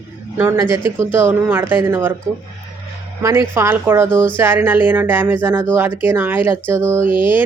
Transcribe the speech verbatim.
ನೋಡಿ ನಾನು ಜೊತೆ ಕುಂತು ಅವನು ಮಾಡ್ತಾಯಿದ್ದಾನೆ ವರ್ಕು. ಮನೆಗೆ ಫಾಲ್ ಕೊಡೋದು, ಸ್ಯಾರಿನಲ್ಲಿ ಏನೋ ಡ್ಯಾಮೇಜ್ ಅನ್ನೋದು, ಅದಕ್ಕೇನೋ ಆಯಿಲ್ ಹಚ್ಚೋದು, ಏನು